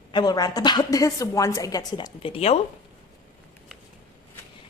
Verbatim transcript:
I will rant about this once I get to that video.